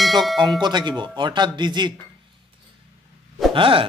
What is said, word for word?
সংখ্যক অঙ্ক থাকিব অর্থাৎ ডিজিট হ্যাঁ